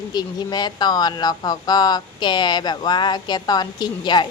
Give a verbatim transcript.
กิ่งที่แม่ตอนแล้วเขาก็แกแบบว่าแกตอนกิ่งใหญ่